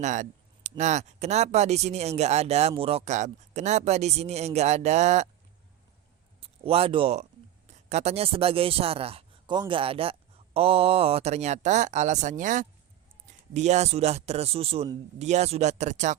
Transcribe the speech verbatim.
musnad. Nah, kenapa di sini enggak ada murakkab? Kenapa di sini enggak ada wado? Katanya sebagai syarah. Kok enggak ada? Oh, ternyata alasannya dia sudah tersusun, dia sudah tercakup